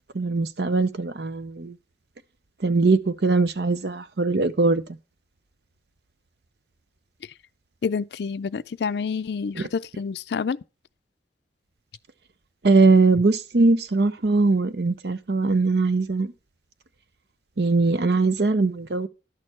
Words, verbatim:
في المستقبل تبقى تمليك وكده، مش عايزة حوار الإيجار ده. اذا انتي بدأتي تعملي خطط للمستقبل؟ أه بصي بصراحة، هو انت عارفة بقى ان انا عايزة، يعني انا عايزة لما اتجوز